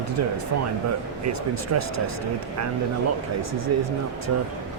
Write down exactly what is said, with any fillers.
To do it, it's fine, but it's been stress tested, and in a lot of cases it is not uh,